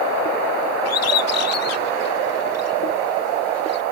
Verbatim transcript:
(no speech)